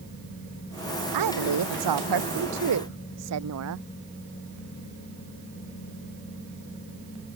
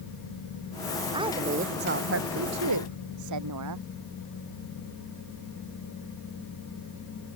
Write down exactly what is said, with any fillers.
I believe it's all perfectly true, said Nora.